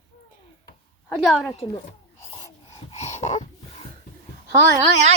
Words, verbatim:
Hadi avratını. Hay hay hay.